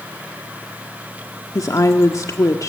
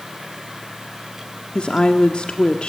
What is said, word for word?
His eyelids twitch.